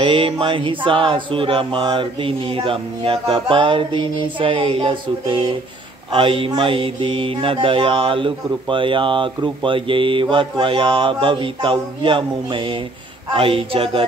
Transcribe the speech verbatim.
जय महिषासुरमर्दिनि रम्यकपर्दिनि शैलसुते अयि मयि दीनदयालु कृपया कृपयेव त्वया भवितव्यमु मे अयि जगत्यारिणि